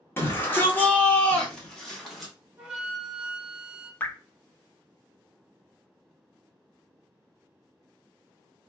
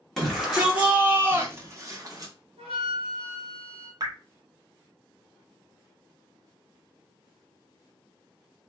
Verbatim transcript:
Come on!